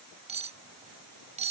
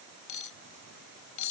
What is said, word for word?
(no speech)